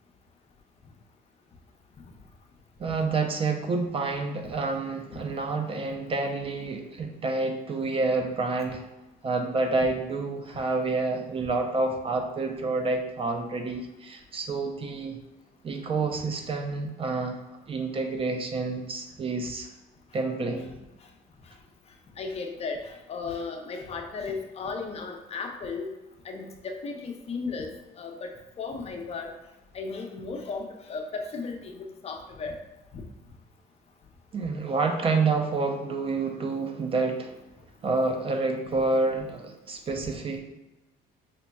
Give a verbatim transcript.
Uh, that's a good point. Um, not entirely tied to a brand, uh, but I do have a lot of Apple product already. So the ecosystem uh, integrations is template. I get that. Uh, my partner is all in on Apple and it's definitely seamless. Uh, but for my work, I need more comp- uh, flexibility with software. Mm, what kind of work do you do that uh, require specific